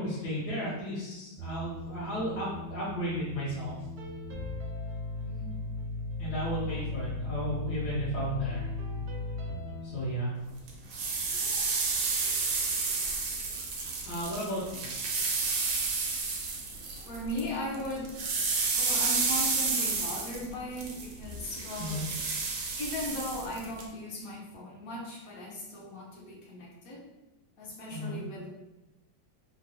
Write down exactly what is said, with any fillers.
stay there. At least I'll I'll up, upgrade it myself, and I will pay for it. I'll, even if I'm there. So yeah. Uh, what about you? For me, I would. Well, I'm constantly bothered by it because, well, even though I don't use my phone much, but I still want to be connected, especially with